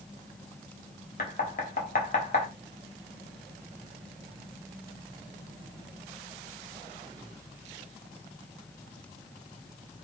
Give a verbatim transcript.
(no speech)